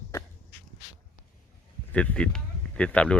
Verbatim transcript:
ติดติดติดตามดู